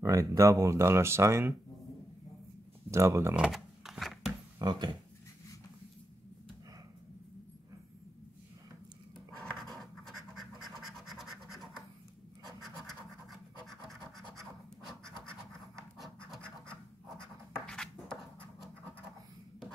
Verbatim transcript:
right, double dollar sign, double amount. Okay.